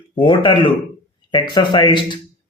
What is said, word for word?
ఓటర్లు ఎక్సర్సైజ్డ్